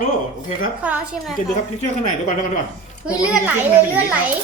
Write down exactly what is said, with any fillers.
โอ้โอเคครับขอลองชิมหน่อยกินดูครับเชื่อข้างในเดี๋ยวก่อนเดี๋ยวก่อนเดี๋ยวก่อนเฮ้ยเลือดไหลเลยเลือดไหล